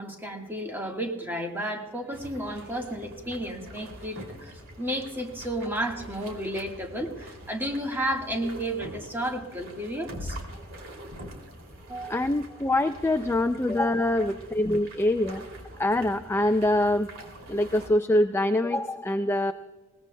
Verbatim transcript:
can feel a bit dry, but focusing on personal experience make it makes it so much more relatable. Uh, do you have any favorite historical periods? I'm quite uh, drawn to the Victorian area era and uh, like the social dynamics and the